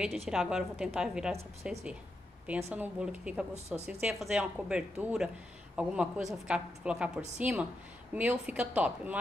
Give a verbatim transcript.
De tirar agora, eu vou tentar virar só pra vocês verem. Pensa num bolo que fica gostoso. Se você fazer uma cobertura, alguma coisa, ficar, colocar por cima, meu fica top. Mas